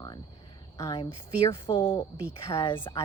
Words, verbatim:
on. I'm fearful because I